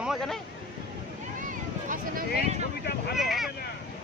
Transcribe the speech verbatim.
আমার এখানে